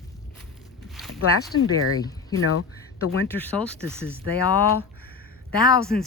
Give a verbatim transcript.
Glastonbury, you know, the winter solstices, they all, thousands